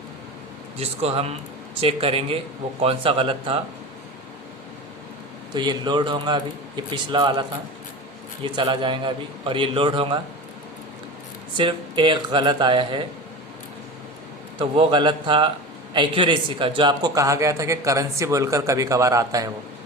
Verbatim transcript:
जिसको हम चेक करेंगे वो कौन सा गलत था। तो ये लोड होगा, अभी ये पिछला वाला था, ये चला जाएगा अभी और ये लोड होगा। सिर्फ एक गलत आया है, तो वो गलत था एक्यूरेसी का, जो आपको कहा गया था कि करेंसी बोलकर कभी कभार आता है वो।